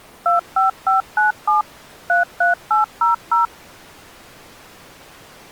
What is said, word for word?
(no speech)